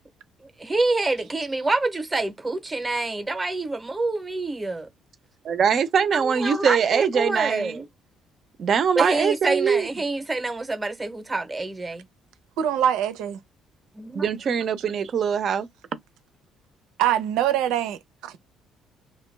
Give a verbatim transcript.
He had to kick me. Why would you say Poochie name? That's why he removed me. I ain't say nothing when you said like A J name. They don't but like he ain't say nothing. He ain't say nothing when somebody say who talked to A J. Who don't like A J? Them cheering up in that clubhouse. I know that ain't.